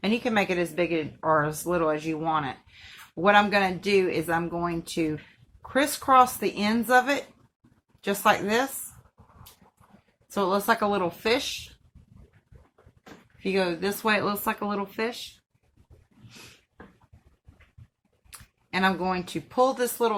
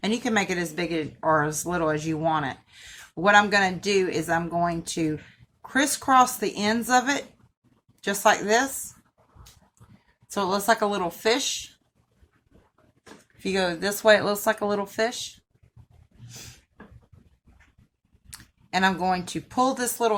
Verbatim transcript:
And you can make it as big or as little as you want it. What I'm going to do is I'm going to crisscross the ends of it, just like this. So it looks like a little fish. If you go this way, it looks like a little fish. And I'm going to pull this little